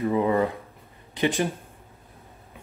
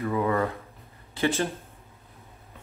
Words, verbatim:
your kitchen.